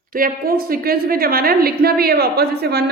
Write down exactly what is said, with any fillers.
तो ये आपको सीक्वेंस में जमाना है, लिखना भी है वापस, जैसे वन